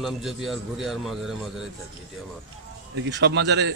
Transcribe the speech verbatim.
নাম জবি আর ঘুরি আর মাজারে মাজারে থাকি, এটি আমার। দেখি সব মাজারে